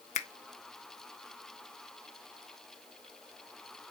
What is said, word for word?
(no speech)